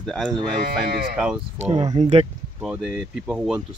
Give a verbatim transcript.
The island where we find these cows for, for the people who want to